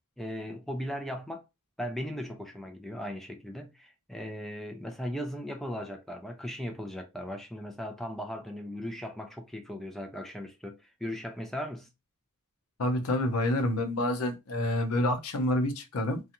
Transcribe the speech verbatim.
E, hobiler yapmak ben benim de çok hoşuma gidiyor aynı şekilde. E, mesela yazın yapılacaklar var, kışın yapılacaklar var. Şimdi mesela tam bahar dönemi yürüyüş yapmak çok keyifli oluyor özellikle akşamüstü. Yürüyüş yapmayı sever misin? Tabii tabii bayılırım. Ben bazen e, böyle akşamları bir çıkarım.